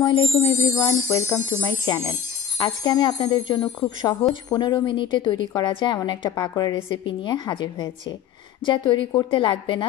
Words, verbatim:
আসসালামু everyone, welcome to my channel. আজকে আমি আপনাদের জন্য খুব সহজ পনেরো মিনিটে তৈরি করা যায় এমন একটা পাকোড়া রেসিপি নিয়ে হাজির হয়েছি, যা তৈরি করতে লাগবে না